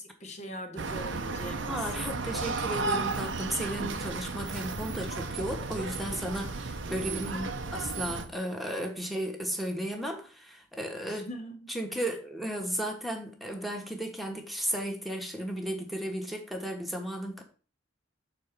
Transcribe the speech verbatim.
bir şey yardımcı olabileceğim. Ha, çok teşekkür ederim tatlım. Senin çalışma tempon da çok yoğun. O yüzden sana böyle bir asla e, bir şey söyleyemem. E, çünkü e, zaten belki de kendi kişisel ihtiyaçlarını bile giderebilecek kadar bir zamanın